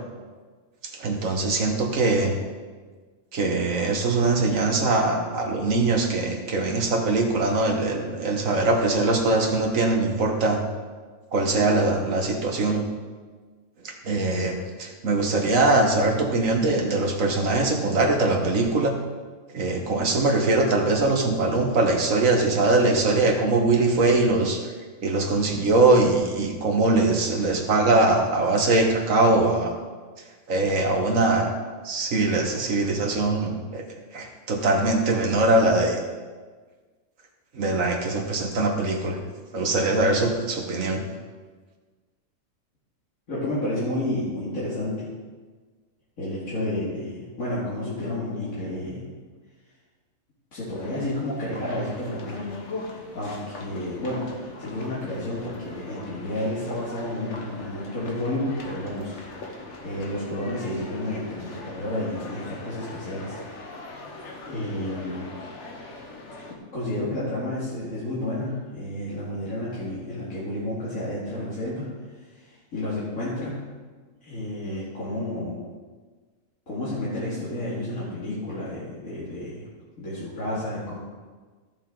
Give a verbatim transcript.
Entonces siento que, que esto es una enseñanza a los niños que, que ven esta película, ¿no? El, el, el saber apreciar las cosas que uno tiene, no importa cuál sea la, la situación. Eh, me gustaría saber tu opinión de, de los personajes secundarios de la película. Eh, con esto me refiero tal vez a los Oompa Loompa, la historia, si sabes la historia de cómo Willy fue y los, y los consiguió y, y cómo les, les paga a base de cacao a, eh, a una civilización eh, totalmente menor a la de, de la que se presenta en la película. Me gustaría saber su, su opinión. Creo que me parece muy, muy interesante el hecho de, de bueno, cómo supieron y que se podría decir como crear ese personaje, aunque, bueno, sí fue una creación porque en realidad está basada en un actor de Hollywood, pero vamos, eh, los colores se hicieron en la hora de efectos especiales. Eh, considero que la trama es, es muy buena, eh, la manera en la que, en la que Willy Wonka se adentra en la selva y los encuentra, eh, cómo, cómo se mete la historia de ellos en la película, de, de, de, de su raza,